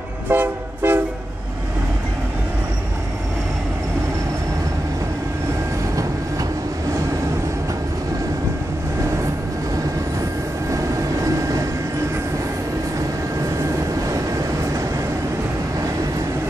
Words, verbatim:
(no speech)